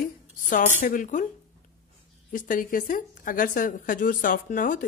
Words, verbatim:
Soft है बिल्कुल इस तरीके से। अगर खजूर सॉफ्ट ना हो तो